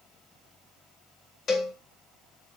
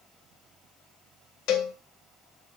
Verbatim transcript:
(no speech)